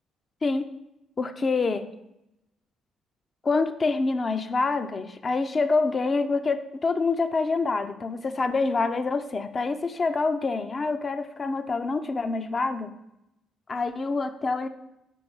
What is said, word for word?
Sim, porque quando terminam as vagas, aí chega alguém, porque todo mundo já está agendado, então você sabe as vagas ao certo. Aí se chegar alguém, ah, eu quero ficar no hotel e não tiver mais vaga, aí o hotel